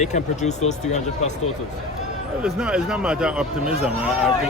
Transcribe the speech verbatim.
They can produce those three hundred plus totals. Well, it's not, it's not my that optimism. I, I